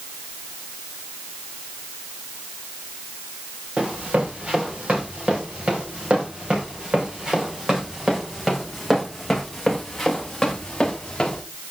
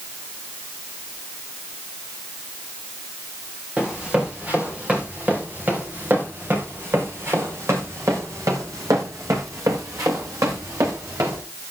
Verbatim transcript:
(no speech)